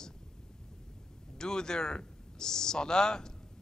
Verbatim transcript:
do their salah